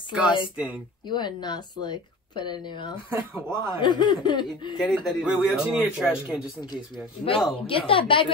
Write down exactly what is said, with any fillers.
Disgusting. You are not slick. Put it in your mouth. Why? Wait, we actually need a trash can just in case we actually. No. Get no. that bag.